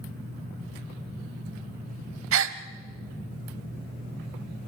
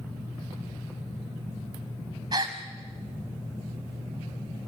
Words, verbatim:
(no speech)